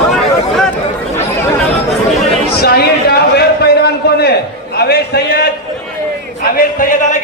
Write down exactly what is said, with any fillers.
शाही डाव पैलवान कोण आहे? आवेश सय्यद. आवेश सय्यद